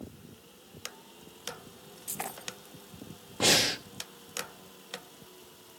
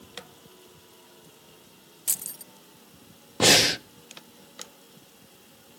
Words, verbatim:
(no speech)